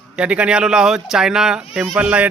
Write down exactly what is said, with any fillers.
या ठिकाणी आलेलो आहोत चायना टेम्पलला.